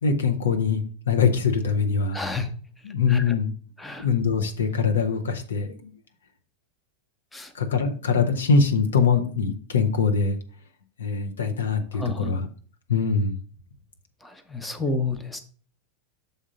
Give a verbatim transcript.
ね、健康に長生きするためには、あの、はい。うーん、運動して体動かして、かから体心身ともに健康で、ええ、いたいなっていうああ。ところは、うん。確かにそうです。